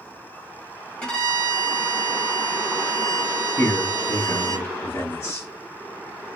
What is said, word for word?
Here they found Venice.